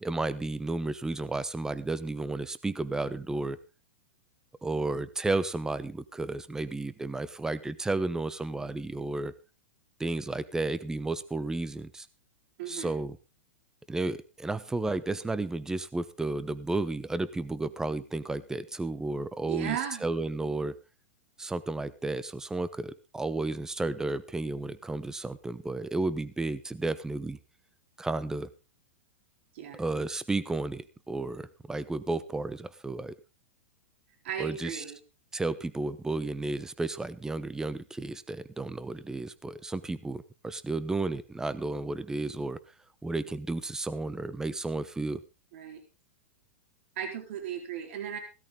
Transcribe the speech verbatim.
it might be numerous reasons why somebody doesn't even want to speak about it or or tell somebody because maybe they might feel like they're telling on somebody or things like that. It could be multiple reasons. Mhm. So and it, and I feel like that's not even just with the the bully. Other people could probably think like that too, or always Yeah. telling or something like that. So someone could always insert their opinion when it comes to something, but it would be big to definitely kind of Yes. uh speak on it or like with both parties, I feel like. I Or just agree. tell people what bullying is, especially like younger, younger kids that don't know what it is. But some people are still doing it, not knowing what it is or what it can do to someone or make someone feel. Right. I completely agree. And then I